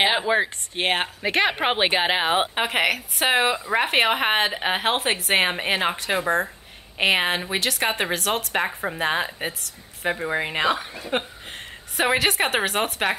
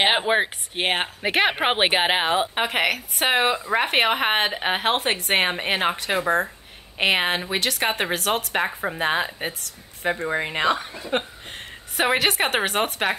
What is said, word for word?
That works, yeah. The cat probably got out. Okay, so Raphael had a health exam in October, and we just got the results back from that. It's February now. So we just got the results back